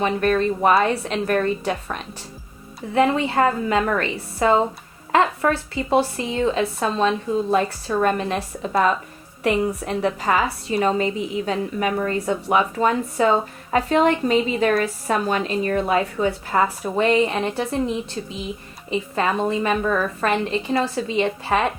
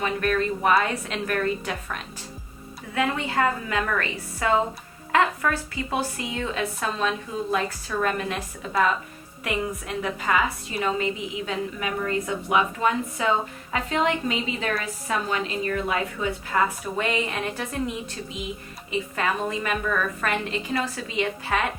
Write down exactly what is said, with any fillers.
one very wise and very different. Then we have memories. So at first people see you as someone who likes to reminisce about things in the past, you know, maybe even memories of loved ones. So I feel like maybe there is someone in your life who has passed away, and it doesn't need to be a family member or friend. It can also be a pet.